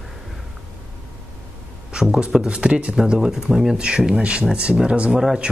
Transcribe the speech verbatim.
Чтобы Господа встретить, надо в этот момент еще и начинать себя разворачивать.